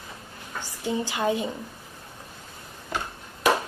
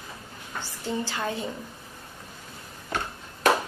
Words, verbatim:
skin tightening.